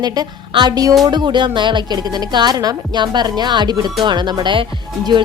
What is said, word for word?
എന്നിട്ട് അടിയോടുകൂടി നന്നായി ഇളക്കി എടുക്കുന്നുണ്ട്. കാരണം ഞാൻ പറഞ്ഞ അടിപിടുത്തമാണ് നമ്മുടെ